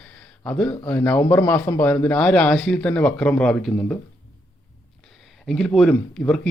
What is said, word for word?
അത് നവംബർ മാസം പതിനൊന്നിന് ആ രാശിയിൽ തന്നെ വക്രം പ്രാപിക്കുന്നുണ്ട്. എങ്കിൽ പോലും ഇവർക്ക്